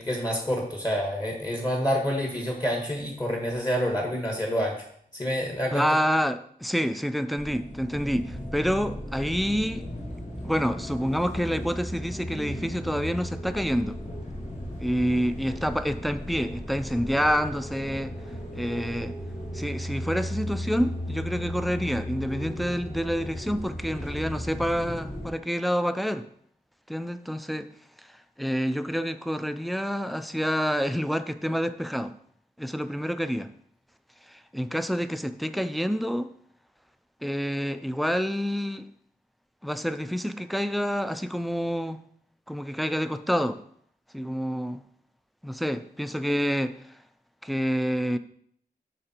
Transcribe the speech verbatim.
que es más corto, o sea, e- es más largo el edificio que ancho y corren es hacia lo largo y no hacia lo ancho. ¿Sí me hago entender? Ah, sí, sí, te entendí, te entendí. Pero ahí, bueno, supongamos que la hipótesis dice que el edificio todavía no se está cayendo y, y está, pa- está en pie, está incendiándose. eh, si, si fuera esa situación, yo creo que correría, independiente del- de, la dirección, porque en realidad no sé para, para qué lado va a caer. ¿Entiendes? Entonces, eh, yo creo que correría hacia el lugar que esté más despejado. Eso es lo primero que haría. En caso de que se esté cayendo, eh, igual va a ser difícil que caiga así como, como que caiga de costado. Así como, no sé, pienso que, que